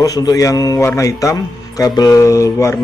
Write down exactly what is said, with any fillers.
Terus untuk yang warna hitam, kabel warna